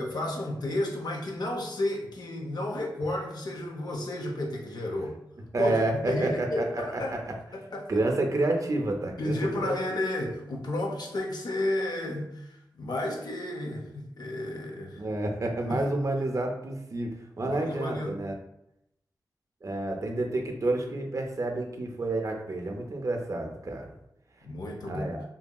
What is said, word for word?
Eu faço um texto, mas que não sei, que não recordo que seja você, G P T, que gerou. É. Criança é criativa, tá? Pedir para ele, o prompt tem que ser mais que... É, mais humanizado possível. Mas não adianta, né? É, tem detectores que percebem que foi aí na coelha. É muito engraçado, cara. Muito ah, bom. É.